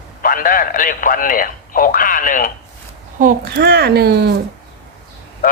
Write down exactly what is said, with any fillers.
ฟันได้เลขฟันเนี่ยหกห้าหนึ่งหกห้าหนึ่ง